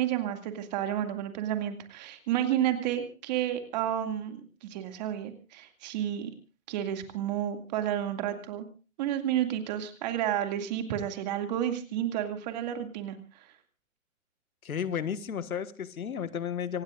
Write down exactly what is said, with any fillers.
me llamaste, te estaba llamando con el pensamiento. Imagínate que am, quisiera saber si quieres como pasar un rato, unos minutitos agradables y pues hacer algo distinto, algo fuera de la rutina. Ok, buenísimo, sabes que sí, a mí también me llama